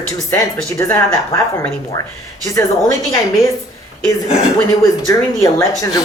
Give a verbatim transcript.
two cents, but she doesn't have that platform anymore. She says the only thing I miss is when it was during the elections or